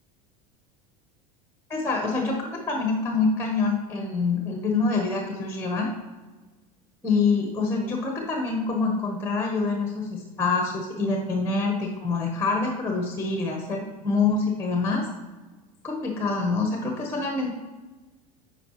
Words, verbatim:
Esa o sea, yo creo que también está muy cañón el el ritmo de vida que ellos llevan. Y, o sea, yo creo que también como encontrar ayuda en esos espacios y detenerte, y como dejar de producir, de hacer música y demás, es complicado, ¿no? O sea, creo que solamente